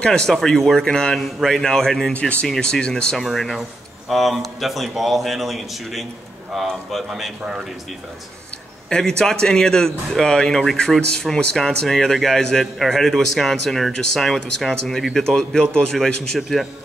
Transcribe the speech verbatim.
What kind of stuff are you working on right now heading into your senior season this summer right now? Um, definitely ball handling and shooting, um, but my main priority is defense. Have you talked to any other uh, you know, recruits from Wisconsin, any other guys that are headed to Wisconsin or just signed with Wisconsin? Have you built those, built those relationships yet?